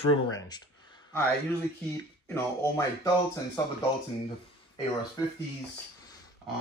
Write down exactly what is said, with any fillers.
room arranged? I usually keep, you know, all my adults and sub-adults in the A R S fifties.